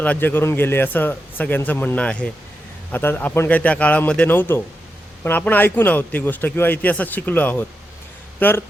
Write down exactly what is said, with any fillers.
राज्य करून गेले असं सगळ्यांचं म्हणणं आहे. आता आपण काही त्या काळामध्ये नव्हतो, पण आपण ऐकून आहोत ती गोष्ट किंवा इतिहासात शिकलो आहोत. तर